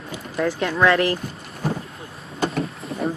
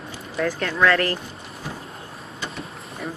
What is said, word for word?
Everybody's getting ready.